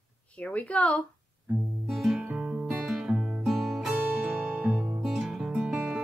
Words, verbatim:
Here we go.